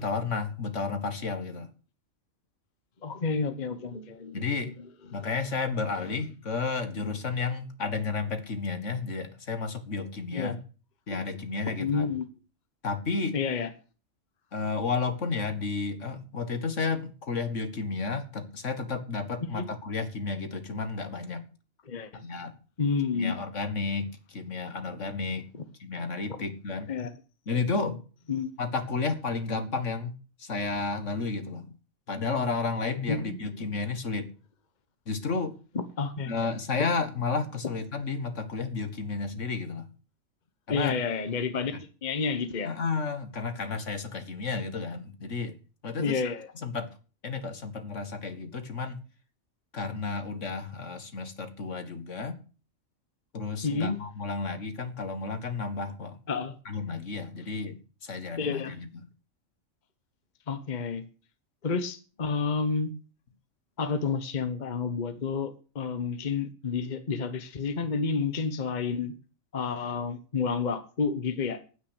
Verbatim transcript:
buta warna, buta warna parsial gitu. Oke, oke, oke, oke. Jadi makanya saya beralih ke jurusan yang ada nyerempet kimianya. Jadi saya masuk biokimia, Iya. yang ada kimianya gitu kan. Hmm. Tapi Iya, ya. eh, walaupun ya di eh, waktu itu saya kuliah biokimia, tet- saya tetap dapat mata Mhm. kuliah kimia gitu, cuman nggak banyak. Iya, ya. Kayak kimia Hmm. organik, kimia anorganik, kimia analitik kan. Iya. Dan itu Hmm. mata kuliah paling gampang yang saya lalui gitu loh. Padahal orang-orang lain yang di Hmm. biokimia ini sulit. Justru Oke. eh, saya malah kesulitan di mata kuliah biokimianya sendiri gitu loh. Iya, Karena iya, iya. Daripada kimianya gitu ya. ah, karena karena saya suka kimia gitu kan. Jadi waktu itu Iya, se- iya. sempat ini kok sempat ngerasa kayak gitu, cuman karena udah eh, semester tua juga, terus nggak mau Mhm. ngulang lagi kan. Kalau ngulang kan nambah wah, Heeh. tahun lagi ya. Jadi saya jalanin Iya, aja iya. gitu. Oke. Terus em, apa tuh Mas yang kayak ngebuat lo eh, mungkin di di satu sisi kan tadi mungkin selain eh, ngulang waktu gitu ya,